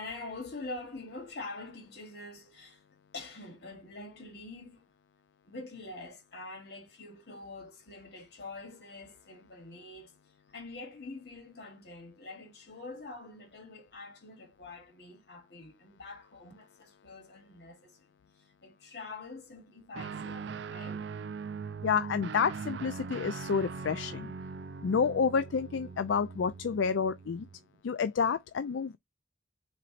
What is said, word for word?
And I also love, you know, travel teaches us like to live with less and like few clothes, limited choices, simple needs, and yet we feel content. Like it shows how little we actually require to be happy. And back home, success feels unnecessary. Like travel simplifies life, right? Yeah, and that simplicity is so refreshing. No overthinking about what to wear or eat. You adapt and move